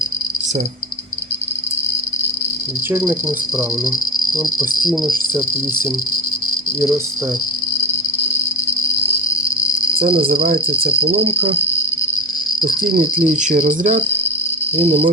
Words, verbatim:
Все. Лічильник несправний. Він постійно шістдесят вісім і росте. Це називається ця поломка. Постійний тліючий розряд. Він не може